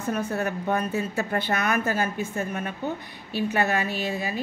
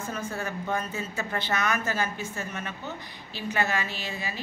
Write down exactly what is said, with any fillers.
వాసన వస్తుంది కదా, అంత ఎంత ప్రశాంతంగా అనిపిస్తుంది మనకు ఇంట్లో కానీ ఏది కానీ.